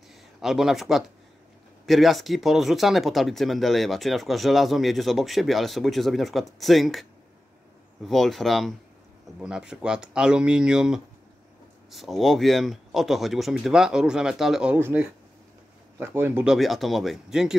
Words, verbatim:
Albo na przykład pierwiastki porozrzucane po tablicy Mendelejewa, czyli na przykład żelazo, miedź jest obok siebie, ale spróbujcie zrobić na przykład cynk, wolfram, albo na przykład aluminium z ołowiem. O to chodzi. Muszą być dwa różne metale o różnych, tak powiem, budowie atomowej. Dzięki.